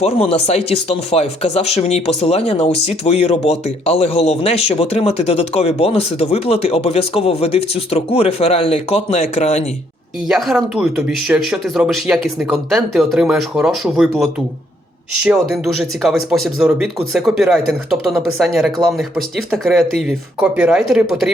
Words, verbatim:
форму на сайті Stone п'ять, вказавши в ній посилання на усі твої роботи. Але головне, щоб отримати додаткові бонуси до виплати, обов'язково введи в цю строку реферальний код на екрані. І я гарантую тобі, що якщо ти зробиш якісний контент, ти отримаєш хорошу виплату. Ще один дуже цікавий спосіб заробітку – це копірайтинг, тобто написання рекламних постів та креативів. Копірайтери потрібні